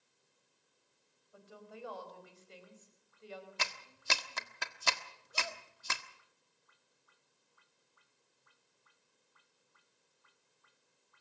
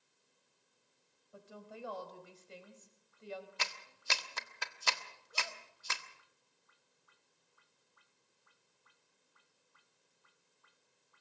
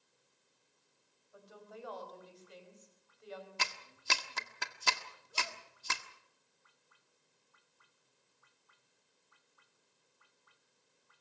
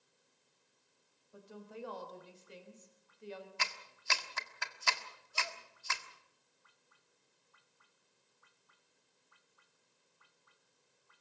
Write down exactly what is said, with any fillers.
But don't they all do these things? The young Christian questioned.